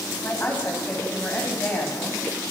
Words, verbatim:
My eyesight's getting worse every day.